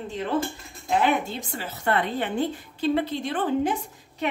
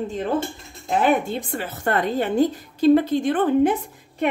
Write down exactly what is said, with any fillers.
نديروه عادي بسبع خضاري، يعني كما كيديروه الناس